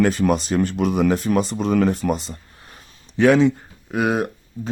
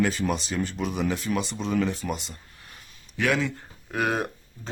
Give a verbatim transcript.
Nefimasıymış. Burada da nefiması, burada da nefiması. Yani e,